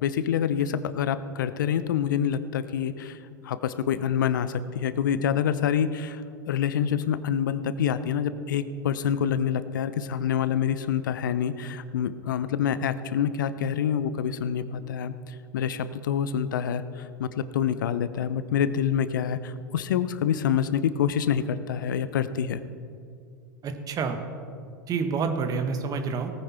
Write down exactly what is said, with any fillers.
Basically अगर ये सब अगर आप करते रहें तो मुझे नहीं लगता कि आपस में कोई अनबन आ सकती है, क्योंकि ज़्यादातर सारी रिलेशनशिप्स में अनबन तभी आती है ना जब एक पर्सन को लगने लगता है यार कि सामने वाला मेरी सुनता है नहीं। म- अ, मतलब मैं एक्चुअल में क्या कह रही हूँ वो कभी सुन नहीं पाता है। मेरे शब्द तो वो सुनता है, मतलब तो निकाल देता है, बट मेरे दिल में क्या है उससे वो कभी समझने की कोशिश नहीं करता है या करती है। अच्छा, जी बहुत बढ़िया, मैं समझ रहा हूँ।